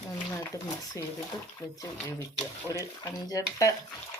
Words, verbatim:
നന്നായിട്ട് മിക്സ് ചെയ്തിട്ട് വെച്ച് വേവിക്കുക. ഒരു അഞ്ചെട്ട്